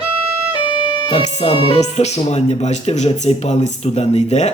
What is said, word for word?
Так само розташування, бачите, вже цей палець туди не йде.